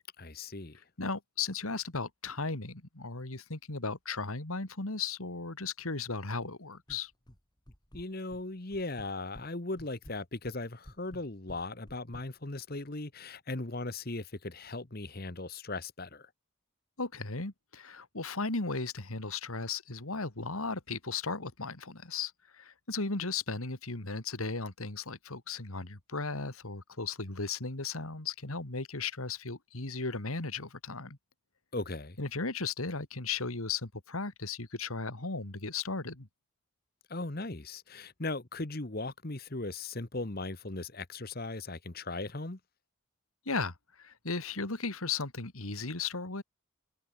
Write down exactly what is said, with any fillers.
I see. Now, since you asked about timing, are you thinking about trying mindfulness or just curious about how it works? You know, yeah, I would like that because I've heard a lot about mindfulness lately and want to see if it could help me handle stress better. Okay. Well, finding ways to handle stress is why a lot of people start with mindfulness. And so, even just spending a few minutes a day on things like focusing on your breath or closely listening to sounds can help make your stress feel easier to manage over time. Okay. And if you're interested, I can show you a simple practice you could try at home to get started. Oh, nice. Now, could you walk me through a simple mindfulness exercise I can try at home? Yeah, if you're looking for something easy to start with,